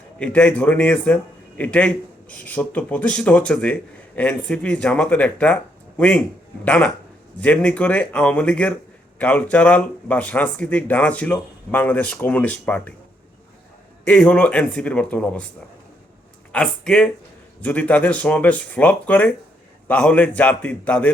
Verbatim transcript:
এটাই ধরে নিয়েছেন, এটাই সত্য প্রতিষ্ঠিত হচ্ছে যে এনসিপি জামাতের একটা উইং, ডানা। যেমনি করে আওয়ামী লীগের কালচারাল বা সাংস্কৃতিক ডানা ছিল বাংলাদেশ কমিউনিস্ট পার্টি। এই হলো এনসিপির বর্তমান অবস্থা। আজকে যদি তাদের সমাবেশ ফ্লপ করে তাহলে জাতি তাদের